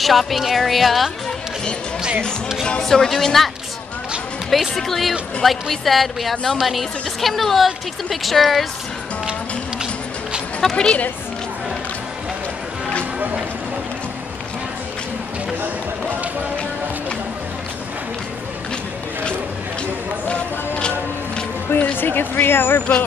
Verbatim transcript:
shopping area. So we're doing that. Basically, like we said, we have no money, so we just came to look, take some pictures. How pretty it is. We had to take a three hour boat